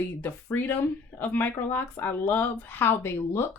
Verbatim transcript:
The freedom of micro locks. I love how they look.